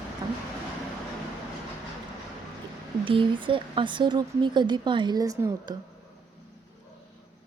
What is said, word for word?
देवीचं असं रूप मी कधी पाहिलंच नव्हतं.